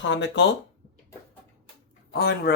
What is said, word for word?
comical, unreal.